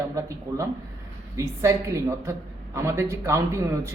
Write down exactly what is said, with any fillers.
আমরা কি করলাম রিসাইক্লিং অর্থাৎ আমাদের যে কাউন্টিং হচ্ছে